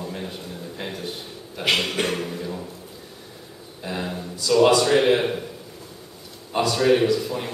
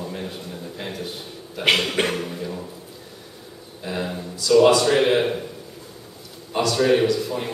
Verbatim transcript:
one minute and then they paint it that way when we get home. Um, so Australia, Australia was a funny one.